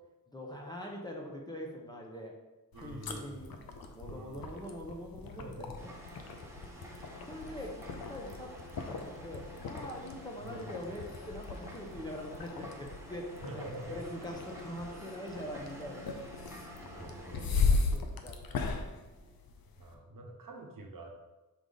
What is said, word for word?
ドカーンみたいなこと言ってるわけですよ、周りで。クイズ的に。もどもどもどもどもどもどもみたいな。それで、結構分かったので、ああ、いいかもないだよねって、なんか僕に言いながら話してて、で、これ昔と変わってないじゃないみたいな。なんか緩急がある。